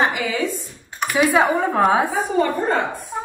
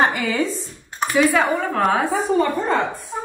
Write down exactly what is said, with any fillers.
That is, so is that all of ours? That's all our products.